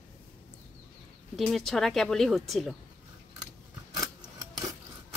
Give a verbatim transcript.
ডিমের ছড়া কেবলই হচ্ছিল।